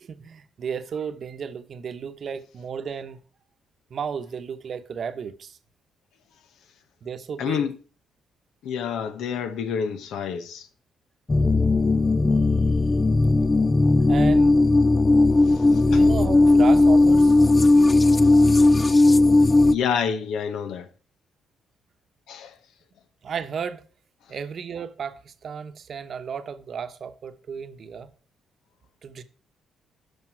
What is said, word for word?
They are so danger looking. They look like more than mouse. They look like rabbits. They're so I big. mean, yeah, they are bigger in size. And you know about grasshoppers? Yeah, I, yeah, I know that. I heard every year Pakistan send a lot of grasshopper to India to de-